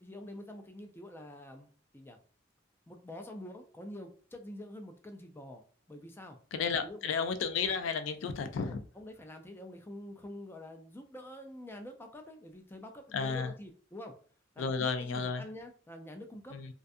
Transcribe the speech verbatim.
Thì ông đến ra một cái nghiên cứu gọi là gì nhỉ? Một bó rau muống có nhiều chất dinh dưỡng hơn một cân thịt bò. Bởi vì sao? Cái đây là cái đây ông ấy tự nghĩ ra hay là nghiên cứu thật? Ông đấy phải làm thế để ông đấy không không gọi là giúp đỡ nhà nước bao cấp đấy, bởi vì thời bao cấp à. Thịt đúng không? Rồi rồi mình hiểu rồi. Ăn nhá, là nhà nước cung cấp. Ừ.